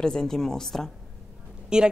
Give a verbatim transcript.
presenti in mostra.